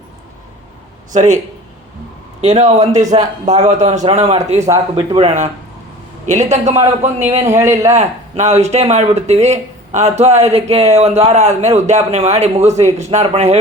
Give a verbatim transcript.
ಸರಿ, ಏನೋ ಒಂದು ದಿವಸ ಭಾಗವತವನ್ನು ಶ್ರವಣ ಮಾಡ್ತೀವಿ, ಸಾಕು ಬಿಟ್ಟುಬಿಡೋಣ. ಎಲ್ಲಿ ತನಕ ಮಾಡಬೇಕು ಅಂತ ನೀವೇನು ಹೇಳಿಲ್ಲ, ನಾವು ಇಷ್ಟೇ ಮಾಡಿಬಿಡ್ತೀವಿ, ಅಥವಾ ಇದಕ್ಕೆ ಒಂದು ವಾರ ಆದಮೇಲೆ ಉದ್ಯಾಪನೆ ಮಾಡಿ ಮುಗಿಸಿ ಕೃಷ್ಣಾರ್ಪಣೆ ಹೇಳಿ